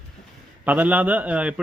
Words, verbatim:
അപ്പം അതല്ലാതെ എപ്പോഴും